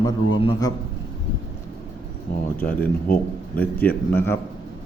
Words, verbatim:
มัดรวมนะครับอ๋อจ่ายเด่นหกและเจ็ดนะครับ